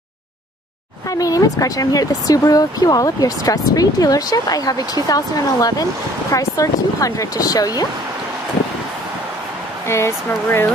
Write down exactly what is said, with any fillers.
Hi, my name is Gretchen. I'm here at the Subaru of Puyallup, your stress-free dealership. I have a two thousand eleven Chrysler two hundred to show you. It's maroon.